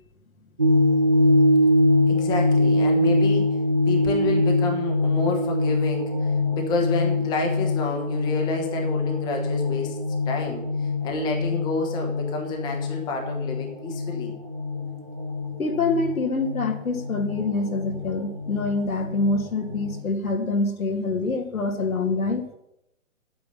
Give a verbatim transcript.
Exactly, and maybe people will become more forgiving because when life is long, you realize that holding grudges wastes time and letting go so becomes a natural part of living peacefully. People might even practice forgiveness as a skill, knowing that emotional peace will help them stay healthy across a long life.